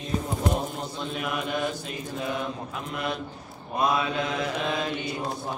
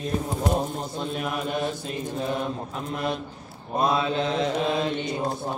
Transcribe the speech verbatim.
اللهم صل على سيدنا محمد وعلى آله وصحبه